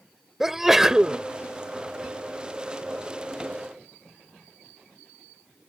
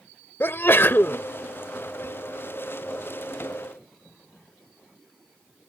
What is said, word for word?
(no speech)